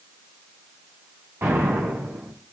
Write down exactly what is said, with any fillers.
(no speech)